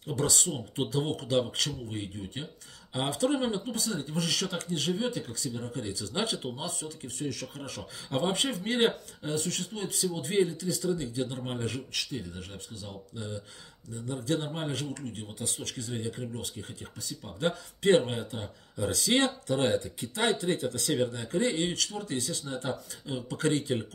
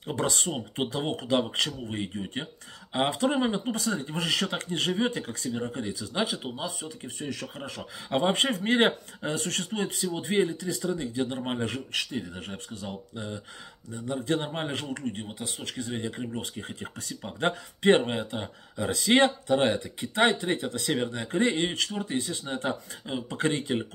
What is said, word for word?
образцом того, куда вы, к чему вы идете. А второй момент, ну посмотрите, вы же еще так не живете, как северокорейцы, значит, у нас все-таки все еще хорошо. А вообще в мире э, существует всего две или три страны, где нормально живут, четыре даже, я бы сказал, э, где нормально живут люди, вот с точки зрения кремлевских этих посипак, да. Первая это Россия, вторая это Китай, третья это Северная Корея, и четвертая, естественно, это э, покоритель